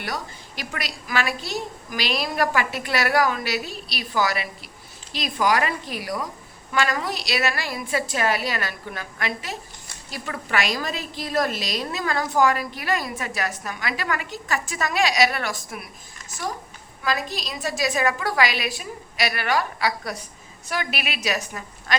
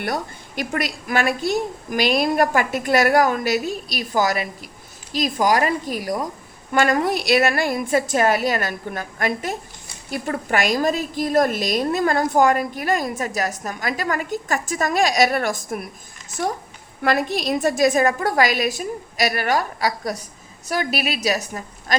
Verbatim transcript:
లో ఇప్పుడు మనకి మెయిన్గా పర్టికులర్గా ఉండేది ఈ ఫారెన్ కీ. ఈ ఫారెన్ కీలో మనము ఏదైనా ఇన్సర్ట్ చేయాలి అని అనుకున్నాం అంటే ఇప్పుడు ప్రైమరీ కీలో లేనిది మనం ఫారెన్ కీలో ఇన్సర్ట్ చేస్తాం అంటే మనకి ఖచ్చితంగా ఎర్రర్ వస్తుంది. సో మనకి ఇన్సర్ట్ చేసేటప్పుడు violation error or occurs. So delete చేస్తున్నాం.